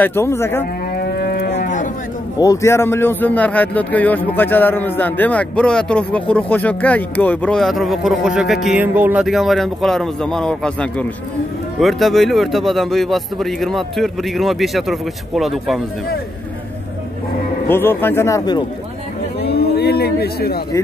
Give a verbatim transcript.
Aytamiz aka? olti yarim million so'm narx aytilayotgan yosh buqachalarimizdan. Demak, bir oy atrofiga quruq qo'shakka, ikki oy, bir oy atrofiga quruq qo'shakka kiyimga olinadigan variant buqalarimizdan mana orqasidan ko'rinish. O'rta bo'yli, o'rta badan bo'yi basti bir yigirma to'rt, bir yigirma besh atrofiga chiqib qoladi buqamiz demak. Bozor qancha narx beryapti? ellik besh so'radi.